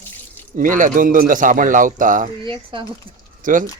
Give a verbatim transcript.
मेला दोन दोनदा साबण लावता चल